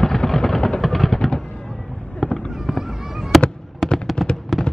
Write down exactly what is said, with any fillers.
(no speech)